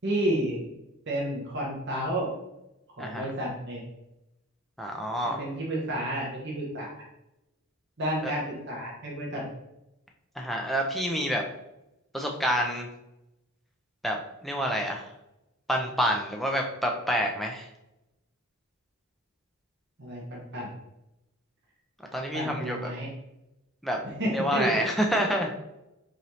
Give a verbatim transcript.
ที่เป็นคอนซัลท์ของบอ่าฮะริษัทหนึ่งอ๋จะเป็นอที่ปรึกษาเป็นที่ปรึกษาด้านแล้วการศึกษาให้บริษัทหนึ่งอ่าฮะแล้วพี่มีแบบประสบการณ์แบบเรียกว่าอะไรอ่ะปันป่นๆหรือว่าแบบแปลกๆไหมอะไรปั่นตอนที่พี่ๆปั่นทำอยู่แบบทำไม แบบเรียกว่าไง